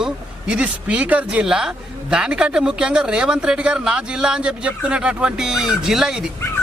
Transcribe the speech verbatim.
ఇది స్పీకర్ జిల్లా. దానికంటే ముఖ్యంగా రేవంత్ రెడ్డి గారు నా జిల్లా అని చెప్పి చెప్తున్నటువంటి జిల్లా ఇది.